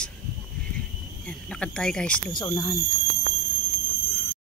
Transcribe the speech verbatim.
Yan, lakad tayo guys doon sa unahan.